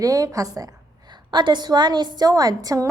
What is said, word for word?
를 봤어요. 아, das war nicht so weit. 정말